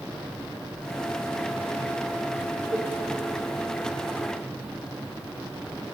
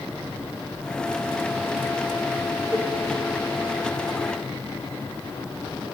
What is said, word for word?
(no speech)